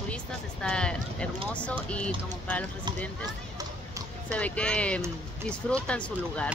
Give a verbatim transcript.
turistas está hermoso y como para los residentes se ve que disfrutan su lugar.